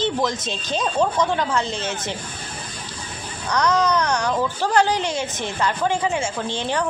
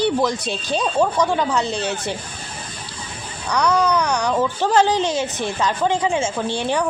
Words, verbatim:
কি বলছে খেয়ে ওর কতটা ভাল লেগেছে। আ ওর তো ভালোই লেগেছে। তারপর এখানে দেখো নিয়ে নেওয়া